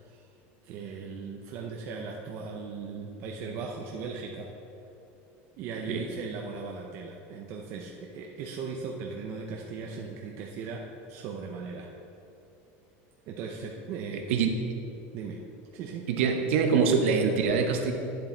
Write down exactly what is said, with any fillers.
que el Flandes sea el actual Países Bajos y Bélgica, y allí se elaboraba la tela. Entonces, eso hizo que el reino de Castilla se enriqueciera sobremanera. Entonces, eh, Dime. Sí, sí. ¿Y quién tiene como la identidad de Castilla?